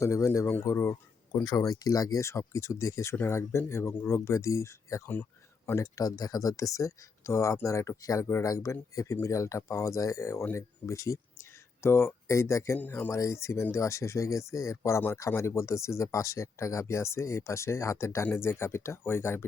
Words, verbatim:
নেবেন এবং গরুর কোন সময় কী লাগে সব কিছু দেখে শুনে রাখবেন এবং রোগ ব্যাধি এখন অনেকটা দেখা যাচ্ছে, তো আপনারা একটু খেয়াল করে রাখবেন। এফিমিরালটা পাওয়া যায় অনেক বেশি। তো এই দেখেন আমার এই সিমেন্ট দেওয়া শেষ হয়ে গেছে। এরপর আমার খামারি বলতেছে যে পাশে একটা গাভী আছে, এই পাশে হাতের ডানে যে গাভীটা ওই গাভী